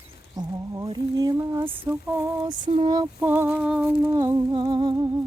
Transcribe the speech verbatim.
горіла сосна палала.